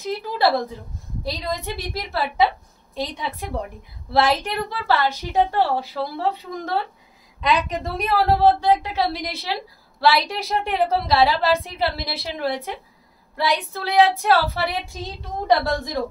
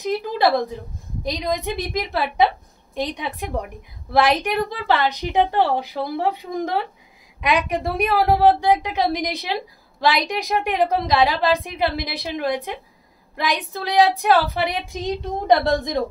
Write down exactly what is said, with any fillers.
Three two double zero এই রয়েছে বিপির পার্টটা, এই থাকছে বডি। হোয়াইটের উপর বার্সিটা তো অসম্ভব সুন্দর, একদমই অনবদ্য একটা কম্বিনেশন। হোয়াইটের সাথে এরকম গাঢ়া বার্সির কম্বিনেশন রয়েছে। প্রাইস চলে যাচ্ছে অফারে থ্রি টু ডাবল জিরো।